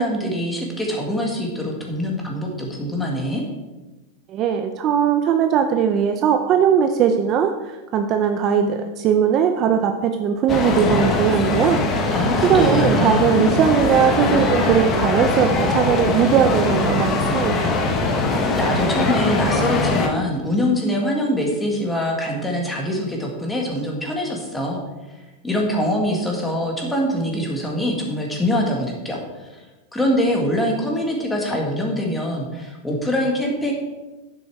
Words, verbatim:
사람들이 쉽게 적응할 수 있도록 돕는 방법도 궁금하네. 네, 처음 참여자들을 위해서 환영 메시지나 간단한 가이드, 질문에 바로 답해주는 분위기 조성이 중요한데요. 아, 그래. 최근에 작은 미션이나 소규모들이 자연스럽게 참여를 유도하고 있는 경우가 있습니다. 나도 처음에 낯설었지만 운영진의 환영 메시지와 간단한 자기소개 덕분에 점점 편해졌어. 이런 경험이 있어서 초반 분위기 조성이 정말 중요하다고 느껴. 그런데 온라인 커뮤니티가 잘 운영되면 오프라인 캠페인